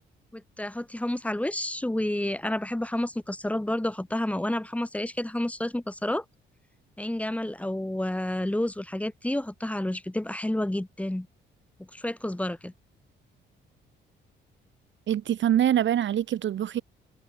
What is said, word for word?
وتحطي حمص على الوش، وانا بحب احمص مكسرات برضه احطها م... وانا بحمص العيش كده احمص شويه مكسرات، عين جمل او آه، لوز والحاجات دي، واحطها على الوش بتبقى حلوه جدا، وشويه كزبره كده. انتي فنانة باين عليكي بتطبخي.